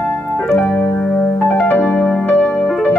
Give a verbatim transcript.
(no speech)